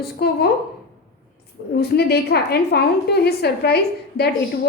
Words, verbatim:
उसको वो उसने देखा and found to his surprise that it